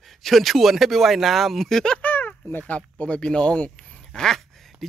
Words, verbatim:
เชิญชวนให้ไปว่ายน้ำนะครับพ่อแม่พี่น้องอ่ะ